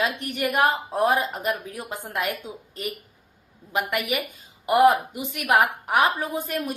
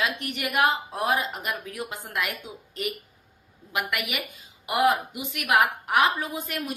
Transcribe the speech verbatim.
Share कीजिएगा और अगर वीडियो पसंद आए तो एक बनता ही है। और दूसरी बात, आप लोगों से मुझे